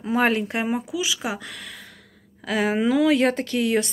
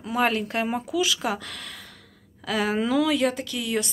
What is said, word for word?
маленькая макушка, но я таки ее